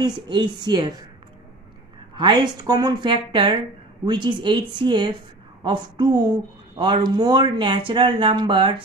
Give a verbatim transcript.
is H C F. Highest common factor, which is H C F, of two or more natural numbers